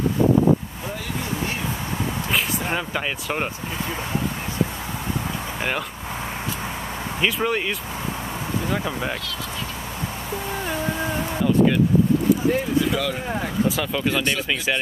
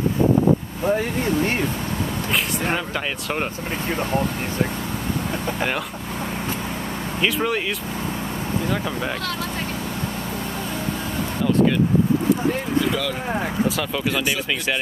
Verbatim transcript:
Why did he leave? Because they don't have diet soda. Somebody cue the Hulk music. I know. He's really, he's, he's not coming back. That looks good. Davis is back. Let's not focus on Davis being sad.